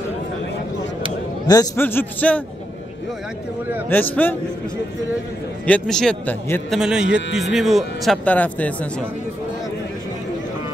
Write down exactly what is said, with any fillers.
Neç pul jupicha? Yo'q, yangi bo'lyapti. Neç pul? yetmish yetti. yetti million yetti yuz ming bu chap tarafda esa son.